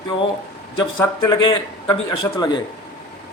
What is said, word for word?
तो जब सत्य लगे कभी असत्य लगे,